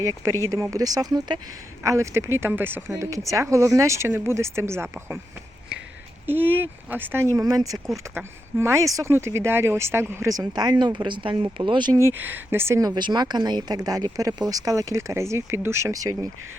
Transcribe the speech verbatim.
Як переїдемо, буде сохнути, але в теплі там висохне до кінця. Головне, що не буде з тим запахом. І останній момент – це куртка. Має сохнути в ідеалі ось так горизонтально, в горизонтальному положенні, не сильно вижмакана і так далі. Переполоскала кілька разів під душем сьогодні.